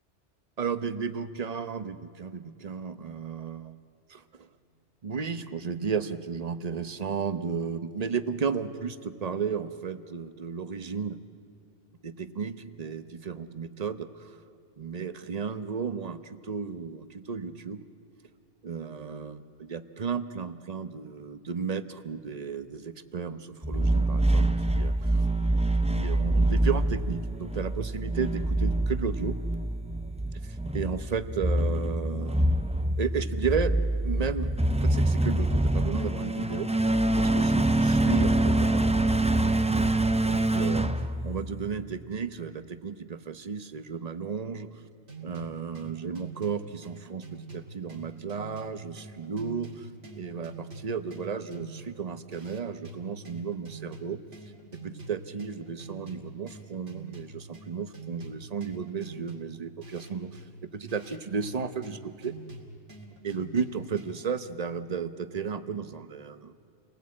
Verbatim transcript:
Alors des, des bouquins, des bouquins, des bouquins. euh, Oui, bon, je vais dire, c'est toujours intéressant de. Mais les bouquins vont plus te parler en fait de, de l'origine des techniques, des différentes méthodes, mais rien ne vaut moi un tuto, un tuto YouTube. Euh, Il y a plein, plein, plein de, de maîtres ou des, des experts en sophrologie, par exemple, qui, euh, qui ont différentes techniques. Donc, tu as la possibilité d'écouter que de l'audio. Et en fait, euh, et, et je te dirais même, en fait, c'est c'est que de l'audio, tu n'as pas besoin d'avoir une vidéo. Parce que si tu suis, euh, on va te donner une technique. La technique hyper facile, c'est je m'allonge, euh, j'ai mon corps qui s'enfonce petit à petit dans le matelas, je suis lourd, et voilà, à partir de voilà, je suis comme un scanner, je commence au niveau de mon cerveau, et petit à petit, je descends au niveau de mon front, et je sens plus mon front, je descends au niveau de mes yeux, mes yeux, les paupières sont longues, et petit à petit, tu descends en fait jusqu'au pied. Et le but en fait de ça, c'est d'a- d'a- d'atterrir un peu dans un,